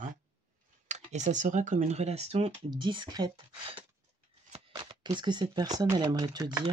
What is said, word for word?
Hein. Et ça sera comme une relation discrète. Qu'est-ce que cette personne, elle aimerait te dire?